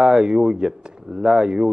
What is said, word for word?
لا يوجد لا يوجد